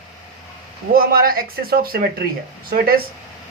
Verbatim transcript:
वो हमारा axis of symmetry है. So it is